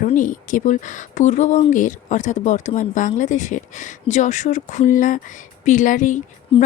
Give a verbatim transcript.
পাটনেই কেবল পূর্ববঙ্গের অর্থাৎ বর্তমান বাংলাদেশের যশোর, খুলনা, পিলারি